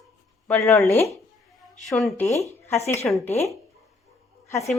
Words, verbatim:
ಬೆಳ್ಳುಳ್ಳಿ, ಶುಂಠಿ, ಹಸಿ ಶುಂಠಿ, ಹಸಿ